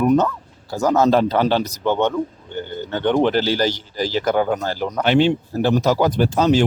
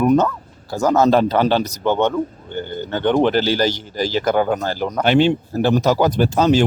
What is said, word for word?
እና ከዛን አንዳንድ አንዳንድ ሲባባሉ ነገሩ ወደ ሌላ እየከረረ ነው ያለውና ሃይሚም እንደምታቋት በጣም